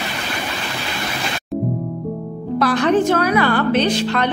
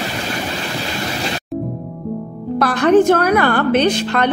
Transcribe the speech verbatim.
পাহাড়ি ঝর্ণা বেশ ভালো।